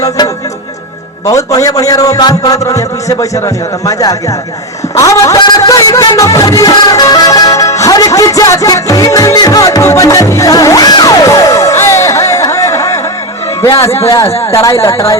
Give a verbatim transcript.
बहुत बढ़िया बढ़िया रो बात करत रहनी पीछे बैठे रहनी त मजा आ गया अवतार कोई के नंबरिया हर की जाके तीन ली हो तू बजरिया हाय हाय हाय ब्यास ब्यास टराई टराई